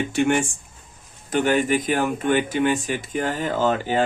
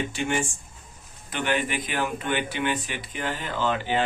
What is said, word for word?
Eighty में। तो guys देखिए हम टू एट्टी में सेट किया है और